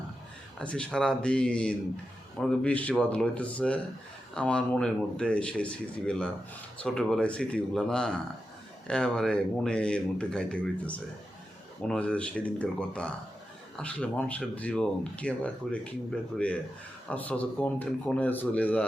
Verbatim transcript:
আজকে সারাদিন মনে বৃষ্টি বাদল হইতেছে, আমার মনের মধ্যে সেই স্মৃতিগুলা, ছোটোবেলায় স্মৃতিগুলো না এবারে মনের মধ্যে গাইতে হইতেছে, মনে হচ্ছে সেদিনকার কথা। আসলে মানুষের জীবন কী করে কিংবা করে আস্তে আস্তে কোন দিন কোনে চলে যায়।